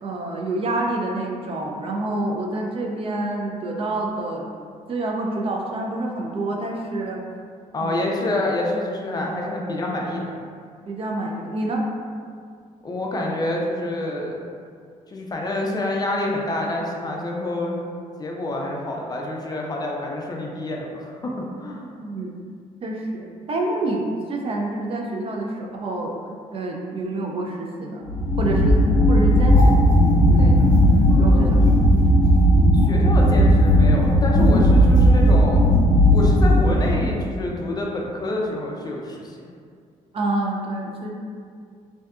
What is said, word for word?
呃有压力的那种。然后我在这边得到的资源和指导虽然不是很多，但是哦，也是嗯也是就是还是比较满意的。比较满意。你呢？我感觉就是就是反正虽然压力很大，但起码最后结果还是好的吧，就是好歹我还是顺利毕业了嘛。嗯，确实。哎，那你之前就是在学校的时候，呃，有没有过实习呢？或者是或者是兼职之类的？不用学校实习。学校兼职没有，但是我是就是那种我是在国内就是读的本科的时候是有实习。啊，对，这